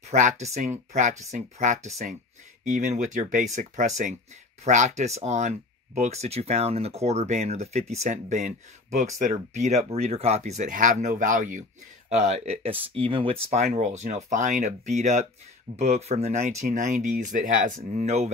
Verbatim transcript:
practicing, practicing, practicing, even with your basic pressing. Practice on books that you found in the quarter bin or the fifty cent bin, books that are beat up reader copies that have no value. Uh, it's, even with spine rolls, you know, find a beat up book from the nineteen nineties that has no value.